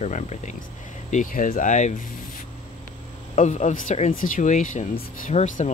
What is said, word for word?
remember things, because I've of, of certain situations, personal